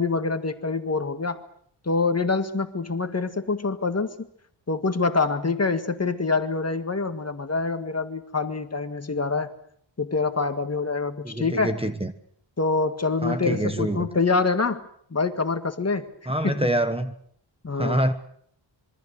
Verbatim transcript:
वगैरह देखकर भी बोर हो गया। तो रिडल्स मैं पूछूंगा तेरे से कुछ और पजल्स, तो कुछ बताना, ठीक है? इससे तेरी तैयारी भी हो जाएगी भाई और मुझे मजा आएगा, मेरा भी खाली टाइम ऐसे जा रहा है, तो तेरा फायदा भी हो जाएगा कुछ, ठीक है ठीक है? है ठीक है। तो चल मैं हाँ तेरे ठीक है, से शुरू पूछूं, कर। तैयार है ना भाई? कमर कस ले। हाँ मैं तैयार हूँ। हाँ हाँ।